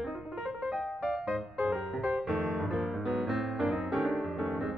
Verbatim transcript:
(no speech)